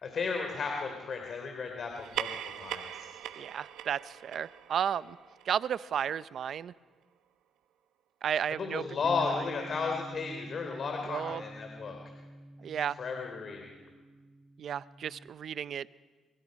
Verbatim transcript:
My favorite was Half-Blood Prince. I reread that book multiple times. Yeah, that's fair. Um, Goblet of Fire is mine. I, I have no. It was long. It was like a thousand pages. There was a lot of content in that book. Yeah. Forever to read. Yeah, just reading it